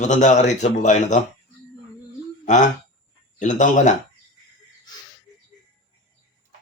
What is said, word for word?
Matanda ka rito sa babae na to? Ha? Ilang taon ka na?